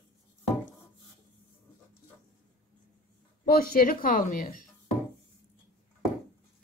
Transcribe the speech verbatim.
Boş yeri kalmıyor.